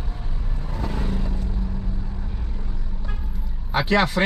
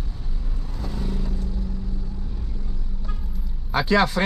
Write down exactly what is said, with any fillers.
Aqui à frente